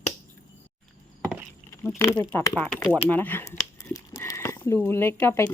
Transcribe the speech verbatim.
เมื่อกี้ไปตัดปากขวดมานะคะรูเล็กก็ไป